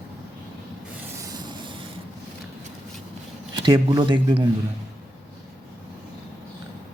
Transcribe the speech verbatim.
স্টেপগুলো দেখবে বন্ধুরা।